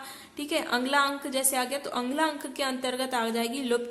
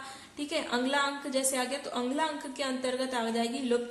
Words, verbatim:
ठीक है। अगला अंक जैसे आ गया तो अगला अंक के अंतर्गत आ जाएगी लुप्त